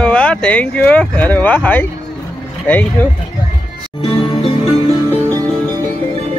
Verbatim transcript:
वाह, thank you. अरे वाह, हाय, थैंक यू।